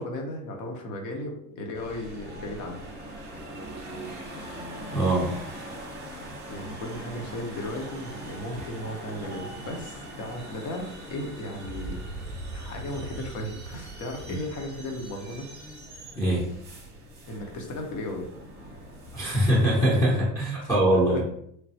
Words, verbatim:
ده يعتبر في مجالي ال إيه آي بعيد عنه. اه. يعني كل حاجة شايف دلوقتي ممكن ممكن نعمل، بس تعرف ده تعرف ايه يعني حاجة مضحكة شوية، بس تعرف ايه هي الحاجة الوحيدة اللي مضمونة؟ ايه. انك تشتغل في ال إيه آي. اه والله.